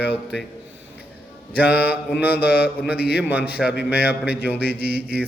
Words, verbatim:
ਉੱਤੇ, ਜਾਂ ਉਹਨਾਂ ਦਾ ਉਹਨਾਂ ਦੀ ਇਹ ਮਨਸ਼ਾ ਵੀ ਮੈਂ ਆਪਣੇ ਜਿਉਂਦੇ ਜੀ ਇਸ